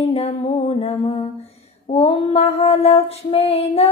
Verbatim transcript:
नमो नमः। ओम महालक्ष्मी नमः।